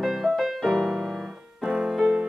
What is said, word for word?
(no speech)